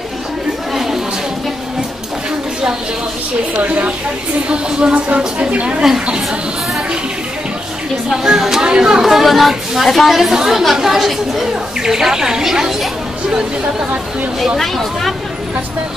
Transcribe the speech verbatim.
Yapacağım bir şey soracağım. Siz bu kullanat ölçüleri nereden aldınız? Kullanat. Efendim? Satıyorlar bu şekilde. Kaç